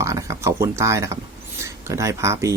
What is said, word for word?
ป่านะครับเขาคนใต้นะครับก็ได้พระปี